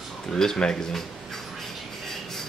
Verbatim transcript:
Look at this magazine.